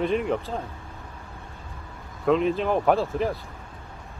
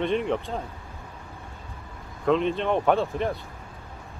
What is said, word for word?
그러시는 게 없잖아요. 그걸 인정하고 받아들여야죠.